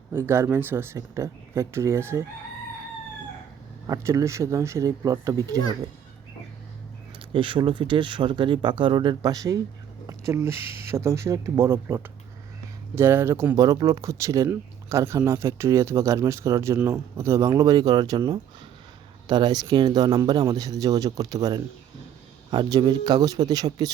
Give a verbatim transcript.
ওই গার্মেন্টসও আছে, একটা ফ্যাক্টরি আছে। আটচল্লিশ শতাংশের এই প্লটটা বিক্রি হবে। এই ষোলো ফিটের সরকারি পাকা রোডের পাশেই আটচল্লিশ শতাংশের একটি বড় প্লট। যারা এরকম বড় প্লট খুঁজছিলেন কারখানা, ফ্যাক্টরি অথবা গার্মেন্টস করার জন্য অথবা বাংলো বাড়ি করার জন্য, তারা স্ক্রিনে দেওয়া নাম্বারে আমাদের সাথে যোগাযোগ করতে পারেন। আর জমির কাগজপাতি সব কিছু